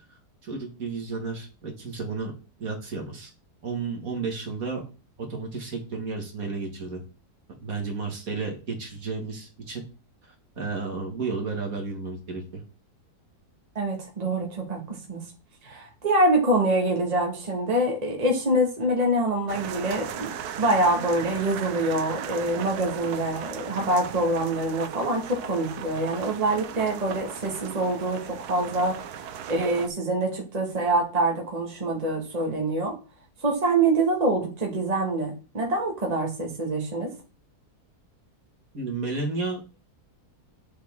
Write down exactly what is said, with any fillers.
Çocuk bir vizyoner ve kimse bunu yadsıyamaz. on on beş yılda otomotiv sektörünün yarısını ele geçirdi. Bence Mars'ta ele geçireceğimiz için e, bu yolu beraber yürümemiz gerekiyor. Evet, doğru, çok haklısınız. Diğer bir konuya geleceğim şimdi. E, Eşiniz Melanie Hanım'la ilgili bayağı böyle yazılıyor, e, magazinde, haber programlarında falan çok konuşuluyor. Yani özellikle böyle sessiz olduğu, çok fazla e, sizinle çıktığı seyahatlerde konuşmadığı söyleniyor. Sosyal medyada da oldukça gizemli. Neden bu kadar sessiz eşiniz? Şimdi Melania